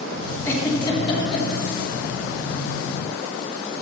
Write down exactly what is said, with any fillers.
(no speech)